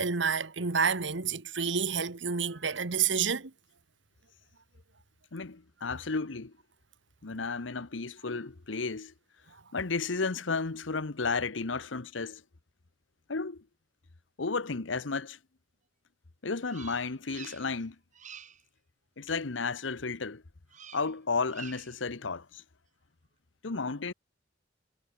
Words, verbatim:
envi- environments, it really help you make better decision? I mean, absolutely. When I'm in a peaceful place, my decisions comes from clarity, not from stress. I don't overthink as much because my mind feels aligned. It's like natural filter out all unnecessary thoughts. Do mountains